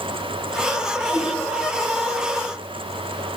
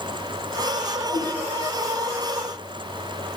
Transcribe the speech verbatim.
(no speech)